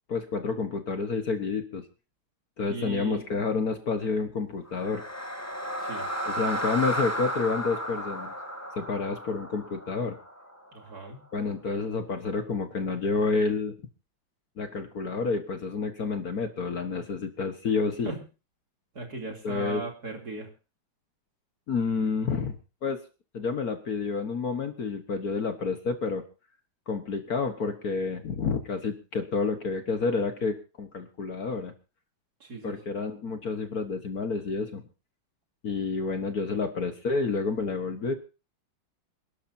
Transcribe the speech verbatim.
pues cuatro computadores ahí seguiditos. Entonces teníamos que Y dejar un espacio de un computador. sí, O sea, en cada mesa de cuatro iban dos personas, separadas por un computador. ajá. Bueno, entonces esa parcera como que no llevó el, la calculadora y pues es un examen de método, la necesitas sí o sí. La que ya Entonces, está perdida. mm, pues ella me la pidió en un momento y pues yo la presté, pero complicado porque casi que todo lo que había que hacer era que con calculadora, Sí, sí, porque sí. eran muchas cifras decimales y eso. Y bueno, yo se la presté y luego me la devolví.